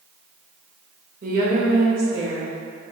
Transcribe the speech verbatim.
The other man stared.